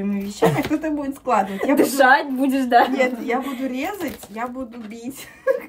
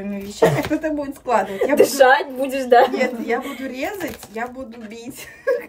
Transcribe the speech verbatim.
Решение, кто-то будет складывать. Я Дышать буду... будешь, да? Нет, я буду резать, я буду бить.